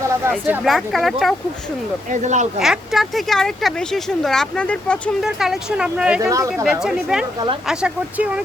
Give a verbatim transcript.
এই যে ব্ল্যাক কালারটাও খুব সুন্দর, একটার থেকে আরেকটা বেশি সুন্দর। আপনাদের পছন্দের কালেকশন আপনারা এখান থেকে বেছে নেবেন, আশা করছি।